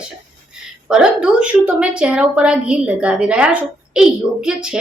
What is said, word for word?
છે, પરંતુ શું તમે ચહેરા ઉપર આ ઘી લગાવી રહ્યા છો એ યોગ્ય છે?